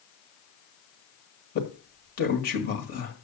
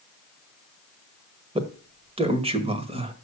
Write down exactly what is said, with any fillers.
But don't you bother.